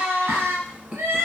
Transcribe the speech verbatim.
(no speech)